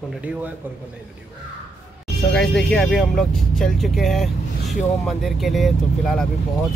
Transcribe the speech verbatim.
कौन रेडी हुआ है कौन कौन नहीं रेडी हुआ है। सो गाइस देखिए अभी हम लोग चल चुके हैं शिव मंदिर के लिए। तो फिलहाल अभी बहुत